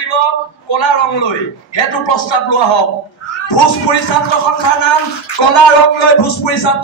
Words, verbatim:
কলা ৰং লৈ হেতু প্ৰস্তাৱ লোৱা হওক। ভোজপুৰী ছাত্ৰ সন্থাৰ নাম কলা ৰং লৈ ভোজপুৰী ছাত্ৰ